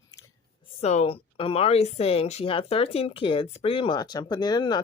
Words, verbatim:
So Amari's saying she had thirteen kids, pretty much. I'm putting it in a nutshell.